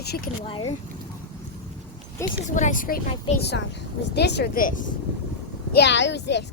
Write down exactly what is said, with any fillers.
chicken wire. This is what I scraped my face on. Was this or this? Yeah, it was this.